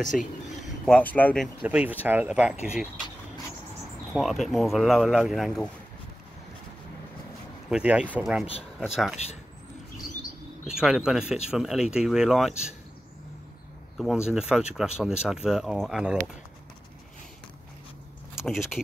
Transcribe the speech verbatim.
See, while it's loading, the beaver tail at the back gives you quite a bit more of a lower loading angle with the eight foot ramps attached. This trailer benefits from L E D rear lights. The ones in the photographs on this advert are analogue. And just keep